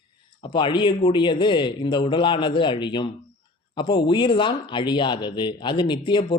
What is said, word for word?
அப்போ அழியக்கூடியது இந்த உடலானது அழியும். அப்போ உயிர் தான் அழியாதது, அது நித்திய